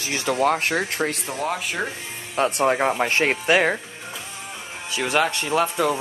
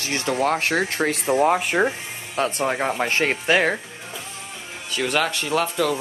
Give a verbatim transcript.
Used a washer, traced the washer. That's how I got my shape there. She was actually left over